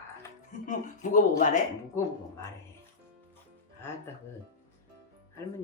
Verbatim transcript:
묵어보고 말해? 묵어보고 말해. 아따 그 할머니